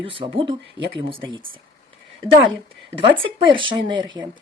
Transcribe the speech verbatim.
свободу, як йому здається. Далі, двадцять перша енергія.